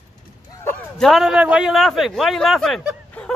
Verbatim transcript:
Donovan, why are you laughing? Why are you laughing?